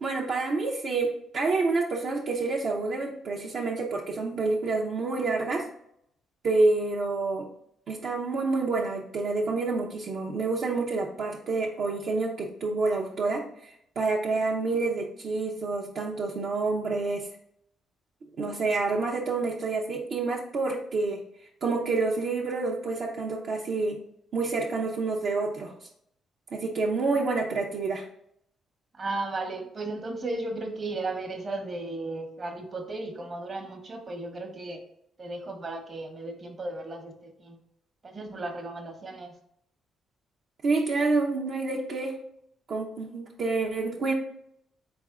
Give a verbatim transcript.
Bueno, para mí sí. Hay algunas personas que sí les aburre precisamente porque son películas muy largas, pero está muy muy buena, te la recomiendo muchísimo. Me gusta mucho la parte o ingenio que tuvo la autora para crear miles de hechizos, tantos nombres, no sé, armarse toda una historia así, y más porque como que los libros los fue sacando casi muy cercanos unos de otros. Así que muy buena creatividad. Ah, vale, pues entonces yo creo que iré a ver esas de Harry Potter y como duran mucho, pues yo creo que te dejo para que me dé tiempo de verlas este fin. Gracias por las recomendaciones. Sí, claro, no hay de qué. Con, te cuido.